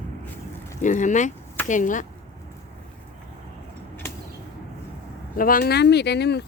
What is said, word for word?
เห็นไหมเก่งละระวังนะมีดอันนี้มัน